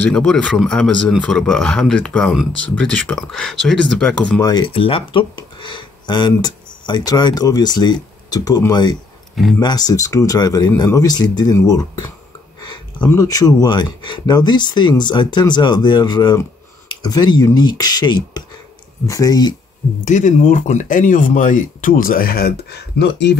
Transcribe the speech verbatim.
Using I bought it from Amazon for about a hundred pounds, British pound. So here is the back of my laptop, and I tried obviously to put my massive screwdriver in, and obviously it didn't work. I'm not sure why. Now these things, it turns out they're um, a very unique shape. They didn't work on any of my tools I had, not even